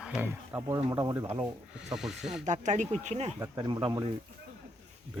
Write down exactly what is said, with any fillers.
তারপরে মোটামুটি ভালো চিকিৎসা করছে। ডাক্তারি করছি না, ডাক্তারি মোটামুটি